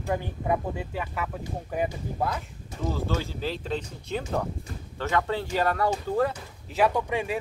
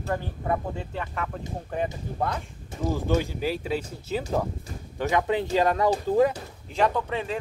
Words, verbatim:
para mim, para poder ter a capa de concreto aqui embaixo, dos dois e meio, três centímetros, ó. Então já prendi ela na altura e já tô prendendo